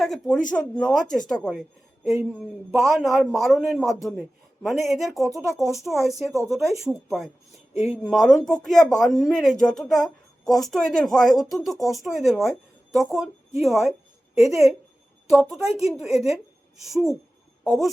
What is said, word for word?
তাকে পরিশোধ নেওয়ার চেষ্টা করে এই বান আর মারণের মাধ্যমে। মানে এদের কতটা কষ্ট হয় সে ততটাই সুখ পায়। এই মারণ প্রক্রিয়া বান মেরে যতটা কষ্ট এদের হয়, অত্যন্ত কষ্ট এদের হয়, তখন কি হয় এদের ততটাই কিন্তু এদের সুখ অবশ্যই